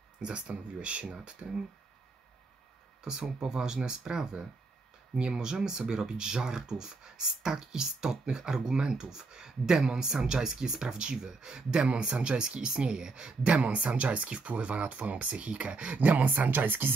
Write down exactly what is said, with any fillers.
Zastanowiłeś się nad tym? To są poważne sprawy. Nie możemy sobie robić żartów z tak istotnych argumentów. Demon sandżajski jest prawdziwy. Demon sandżajski istnieje. Demon sandżajski wpływa na twoją psychikę. Demon sandżajski